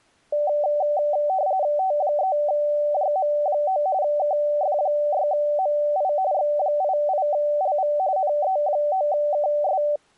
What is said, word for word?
(no speech)